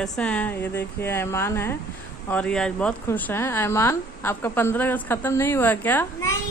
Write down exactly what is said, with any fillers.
कैसे हैं? ये देखिए ऐमान है और ये आज बहुत खुश हैं। ऐमान, आपका पंद्रह अगस्त खत्म नहीं हुआ क्या? नहीं।